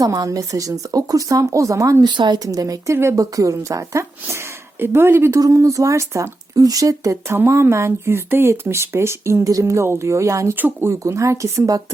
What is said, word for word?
zaman mesajınızı okursam o zaman müsaitim demektir ve bakıyorum zaten. Böyle bir durumunuz varsa ücret de tamamen yüzde yetmiş beş indirimli oluyor. Yani çok uygun, herkesin baktığı